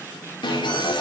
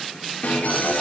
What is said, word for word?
(no speech)